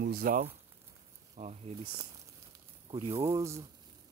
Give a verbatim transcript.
Musal, ó, eles curioso,